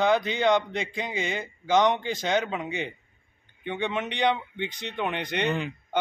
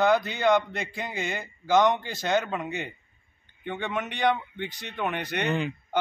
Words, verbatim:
साथ ही आप देखेंगे गांव के शहर बन गए, क्योंकि मंडियां विकसित होने से